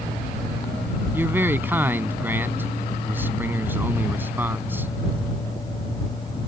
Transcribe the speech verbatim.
"You're very kind, Grant," was Springer's only response.